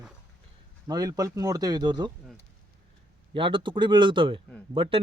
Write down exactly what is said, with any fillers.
ನಾವು ಇಲ್ಲಿ ಪಲ್ಪ್ ನೋಡ್ತೇವೆ ಇದ್ರದ್ದು ಎರಡು ತುಕಡಿ ಬೀಳುತ್ತವೆ ಬಟ್